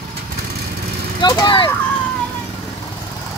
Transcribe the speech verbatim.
Go for it!